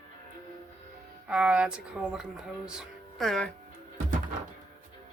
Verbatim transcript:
Ah, uh, that's a cool looking pose. Anyway.